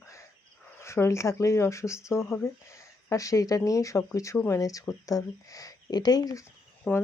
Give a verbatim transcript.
শরীর থাকলেই অসুস্থ হবে, আর সেইটা নিয়েই সব কিছু ম্যানেজ করতে হবে। এটাই তোমাদের